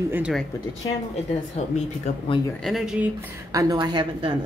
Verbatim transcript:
you interact with the channel. It does help me pick up on your energy. I know I haven't done